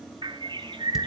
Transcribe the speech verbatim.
(no speech)